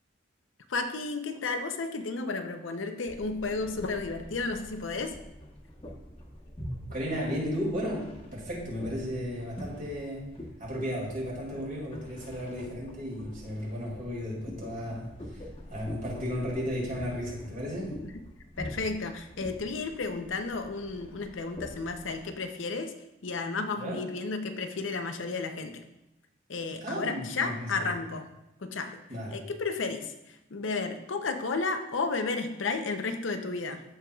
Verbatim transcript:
Joaquín, ¿qué tal? Vos sabés que tengo para proponerte un juego súper divertido, no sé si podés. Karina, bien, ¿y tú? Bueno, perfecto, me parece bastante apropiado. Estoy bastante aburrido, me gustaría hacer algo diferente y se me propone un juego y yo dispuesto a, a compartir un ratito y echar una risa. ¿Te parece? Perfecto. Eh, te voy a ir preguntando un- unas preguntas en base al qué prefieres y además vamos a ir ¿Ya? viendo qué prefiere la mayoría de la gente. Eh, Ah, ahora me ya parece bien. arranco. Escuchá, eh, Dale. ¿qué preferís? ¿Beber Coca-Cola o beber Sprite el resto de tu vida?